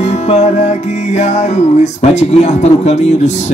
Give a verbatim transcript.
Para guiar o Espírito. Vai te guiar para o caminho do céu.